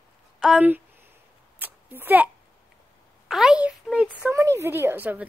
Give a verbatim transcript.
Um, that I've made so many videos over